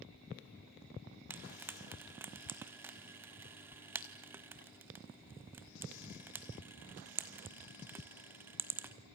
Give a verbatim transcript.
(no speech)